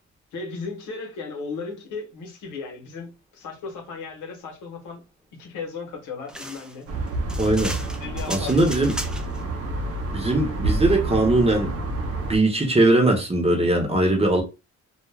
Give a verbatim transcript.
Ve bizimkiler yani onlarınki mis gibi yani. Bizim saçma sapan yerlere saçma sapan iki pezon katıyorlar bilmem ne. Aynen. Dünya Aslında var. bizim bizim bizde de kanunen bir içi çeviremezsin böyle yani ayrı bir al-